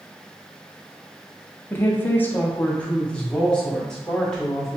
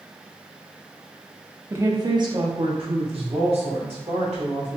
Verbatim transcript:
But he had faced awkward truths of all sorts far too often.